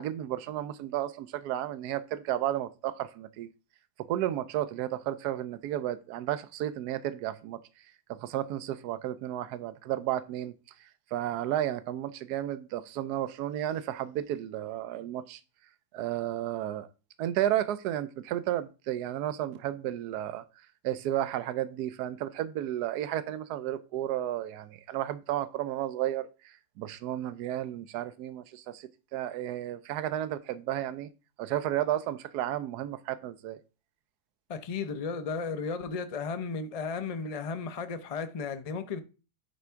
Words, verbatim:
عاجبني في برشلونة الموسم ده أصلًا بشكل عام إن هي بترجع بعد ما بتتأخر في النتيجة، في كل الماتشات اللي هي اتأخرت فيها في النتيجة بقت عندها شخصية إن هي ترجع في الماتش، كانت خسرانة اتنين صفر وبعد كده اتنين واحد وبعد كده أربعة اتنين، فلأ يعني كان ماتش جامد خصوصًا إن أنا برشلوني يعني فحبيت ال الماتش. آآ أنت إيه رأيك أصلًا يعني أنت بتحب تلعب يعني أنا مثلًا باحب ال السباحة الحاجات دي، فأنت بتحب ال أي حاجة تانية مثلًا غير الكورة؟ يعني أنا باحب طبعًا الكورة من وأنا صغير، برشلونة، الريال، مش عارف مين، مانشستر سيتي بتاع آآ في حاجة تانية أنت بتحبها يعني؟ أو شايف الرياضة أصلًا بشكل عام مهمة في حياتنا إزاي؟ اكيد الرياضه ده الرياضه ديت اهم اهم من اهم حاجه في حياتنا، يعني دي ممكن